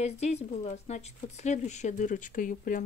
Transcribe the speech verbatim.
Здесь была, значит, вот следующая дырочка, ее прям